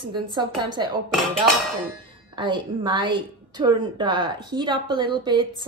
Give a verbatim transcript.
and then sometimes I open it up and I might turn the heat up a little bit.